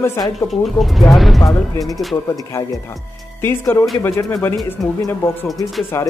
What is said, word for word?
में शाहिद कपूर को प्यार में पागल प्रेमी के तौर पर दिखाया गया था। तीस करोड़ के बजट में बनी इस मूवी ने बॉक्स ऑफिस के सारे